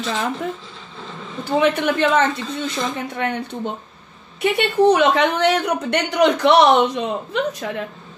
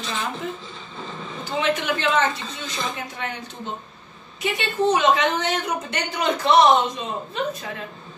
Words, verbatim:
Jump. Potevo metterla più avanti così riuscivo anche a entrare nel tubo. Che che culo, caduto dentro, dentro il coso. Cosa succede?